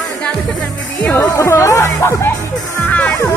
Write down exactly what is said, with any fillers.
Gamit ka sa video.